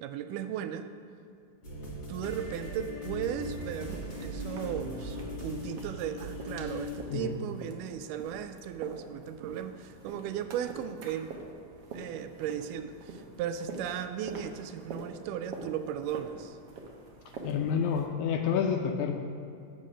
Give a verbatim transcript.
la película es buena, tú de repente puedes ver esos puntitos de, ah, claro, este tipo viene y salva esto y luego se mete en problemas. Como que ya puedes como que ir eh, prediciendo. Pero si está bien hecho, si es una buena historia, tú lo perdonas. Hermano, acabas de tocar